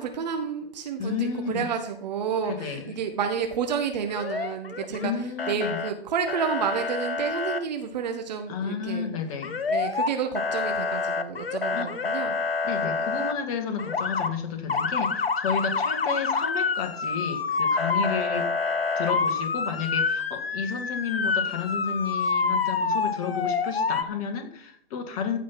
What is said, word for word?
불편하신 분도 있고 음. 그래가지고 네네. 이게 만약에 고정이 되면은 이게 제가 음. 내일 그 커리큘럼은 마음에 드는데 선생님이 불편해서 좀 아, 이렇게 네네. 네, 그게 그 걱정이 돼가지고 여쭤본 거거든요. 네네. 그 부분에 대해서는 걱정하지 않으셔도 되는 게 저희가 최대 삼 회까지 그 강의를 들어보시고 만약에 어, 이 선생님보다 다른 선생님한테 한번 수업을 들어보고 싶으시다 하면은 또 다른